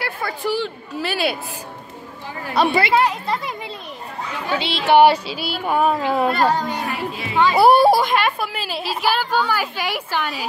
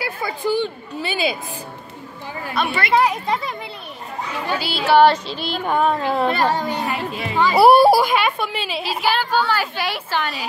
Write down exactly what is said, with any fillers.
For two minutes. I'm breaking. It doesn't really. Oh, half a minute. He's gonna put my face on it.